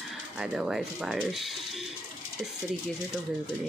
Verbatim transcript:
otherwise बारिश इस तरीके से तो बिल्कुल ही